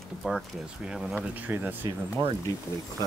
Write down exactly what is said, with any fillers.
The bark is. We have another tree that's even more deeply clipped.